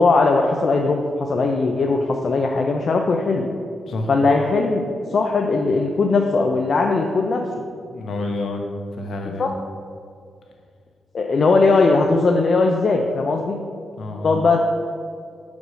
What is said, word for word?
لو حصل اي دروب، حصل اي ايرور، حصل اي حاجه مش هيعرفوا يحلوا. صح. فاللي هيحل صاحب الكود نفسه او اللي عامل الكود نفسه اللي هو الاي اي في الحاله دي. صح. اللي هو الاي اي هتوصل للاي اي ازاي؟ فاهم قصدي؟ اه تقعد بقى